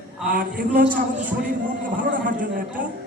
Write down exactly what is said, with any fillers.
আর এগুলো হচ্ছে আমাদের শরীর মনকে ভালো রাখার জন্য একটা